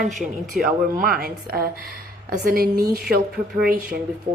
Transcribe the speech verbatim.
into our minds uh, as an initial preparation before